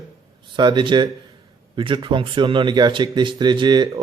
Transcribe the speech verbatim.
sadece vücut fonksiyonlarını gerçekleştireceği